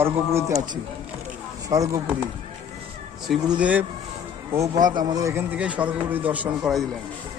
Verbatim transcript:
স্বর্গপুরীতে আছি, স্বর্গপুরী শ্রী গুরুদেব প্রভুপাদ আমাদের এখান থেকেই স্বর্গপুরী দর্শন করাই দিলেন।